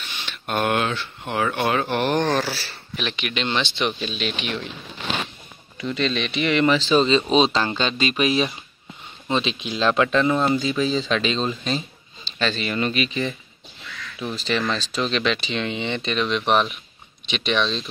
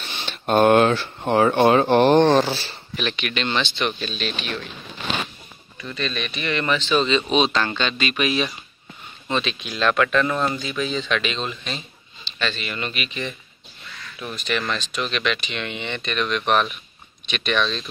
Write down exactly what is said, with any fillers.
और और और और हेले किडे मस्त हो के लेटी हुई टूटे लेटी हुई मस्त हो गए ओ तंग कर दी पई है वो तो किला पट्टन आमदी पई है साढ़े कोल है ऐसी उन्होंने की किया तो उस टाइम मस्त हो के बैठी हुई है तेरे बेपाल चिट्टे आ गई।